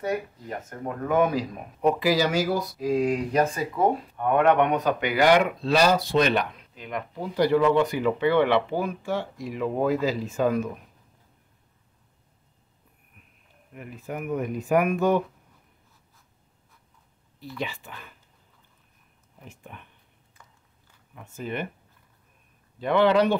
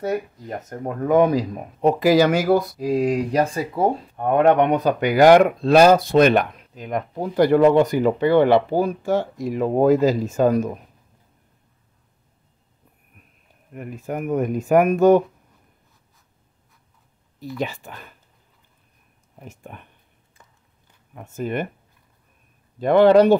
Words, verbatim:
y hacemos lo mismo. Ok amigos, eh, ya secó. Ahora vamos a pegar la suela. En las puntas yo lo hago así, lo pego de la punta y lo voy deslizando. Deslizando, deslizando. Y ya está. Ahí está. Así, ¿ves? Ya va agarrando